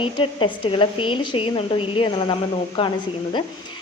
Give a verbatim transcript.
Repeated ടെസ്റ്റുകൾ fail ചെയ്യുന്നുണ്ടോ ഇല്ലയോ എന്നുള്ളത് നമ്മൾ നോക്കുകയാണ് ചെയ്യുന്നത്.